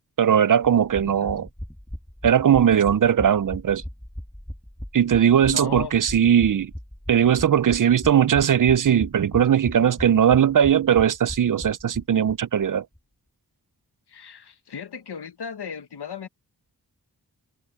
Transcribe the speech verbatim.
pero era como que no, era como medio underground la empresa. Y te digo esto No, porque sí, te digo esto porque sí he visto muchas series y películas mexicanas que no dan la talla, pero esta sí, o sea, esta sí tenía mucha calidad. fíjate que ahorita de últimamente